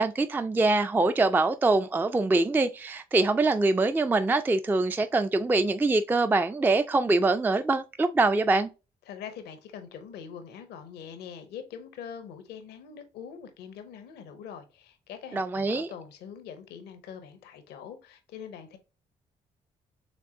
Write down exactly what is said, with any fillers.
Đăng ký tham gia hỗ trợ bảo tồn ở vùng biển đi, thì không biết là người mới như mình á, thì thường sẽ cần chuẩn bị những cái gì cơ bản để không bị bỡ ngỡ ban lúc đầu vậy bạn? Thật ra thì bạn chỉ cần chuẩn bị quần áo gọn nhẹ nè, dép chống trơn, mũ che nắng, nước uống và kem chống nắng là đủ rồi. Các cái hoạt Đồng động bảo ý. tồn sẽ hướng dẫn kỹ năng cơ bản tại chỗ, cho nên bạn